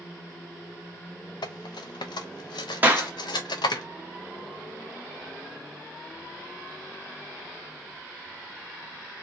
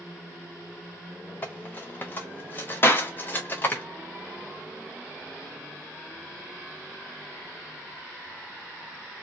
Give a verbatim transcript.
(no speech)